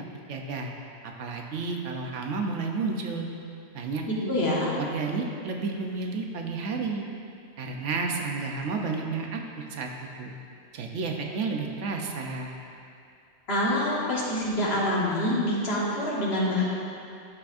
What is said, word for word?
untuk jaga, apalagi kalau hama mulai muncul. Banyak Itu ya. organik lebih memilih pagi hari karena serangga hama banyak yang aktif saat itu. Jadi efeknya lebih terasa. Kalau pestisida alami dicampur dengan bahan